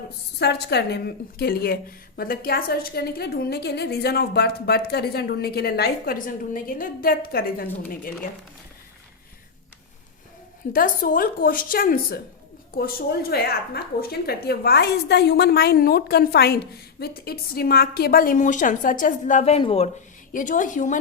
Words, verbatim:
Search करने के लिए, मतलब क्या सर्च करने के लिए, ढूंढने के लिए, रीजन ऑफ बर्थ, बर्थ का रीजन ढूंढने के लिए, लाइफ का रीजन ढूंढने के लिए, डेथ का रीजन ढूंढने के लिए। द सोल क्वेश्चंस, को सोल जो है आत्मा क्वेश्चन करती है, Y is the human mind not confined with its remarkable emotion such as love and war. ये जो ह्यूमन